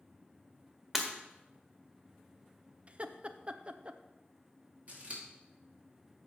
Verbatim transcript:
(no speech)